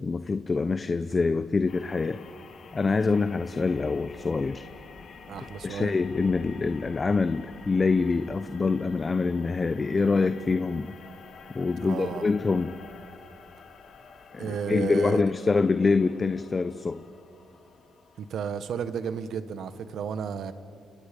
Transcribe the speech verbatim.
المفروض تبقى ماشية إزاي وتيرة الحياة. أنا عايز أقول لك على سؤال الأول صغير. احلى أنت سؤال. شايف إن ال- ال- العمل الليلي أفضل أم العمل النهاري؟ إيه رأيك فيهم اه وضرورتهم؟ يمكن واحد آه، يشتغل بالليل والتاني يشتغل الصبح. انت سؤالك ده جميل جدا على فكرة، وانا